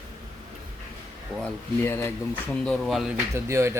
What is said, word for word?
ওয়াল clear, একদম সুন্দর ওয়ালের ভিতর দিয়ে এটা